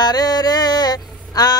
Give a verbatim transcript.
রে রে